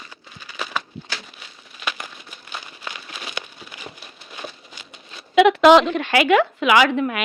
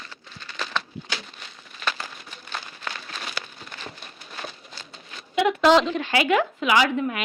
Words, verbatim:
تلات طقم آخر حاجة في العرض معاه